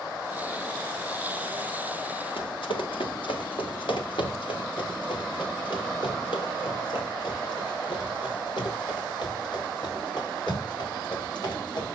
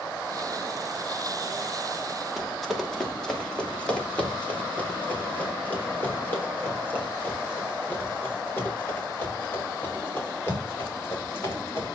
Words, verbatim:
(no speech)